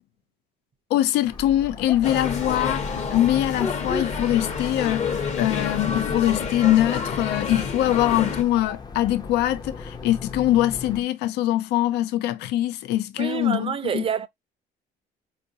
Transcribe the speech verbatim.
Hausser le ton, élever la voix, mais à la fois il faut rester, euh, euh, il faut rester neutre, euh, il faut avoir un ton euh, adéquat. Est-ce qu'on doit céder face aux enfants, face aux caprices? Est-ce Oui, qu'on doit... maintenant, il y a, il y a